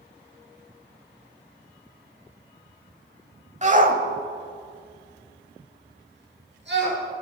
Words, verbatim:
(no speech)